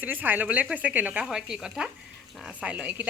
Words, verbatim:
তুমি চাই ল'বলৈ কৈছে কেনেকুৱা হয় কি কথা চাই লওঁ এইকেইটা